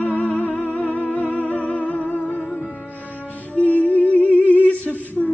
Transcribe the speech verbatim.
He's a